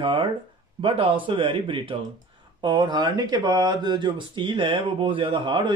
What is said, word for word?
Hard but also very brittle. और हारने के बाद जो स्टील है वो बहुत ज़्यादा हार्ड हो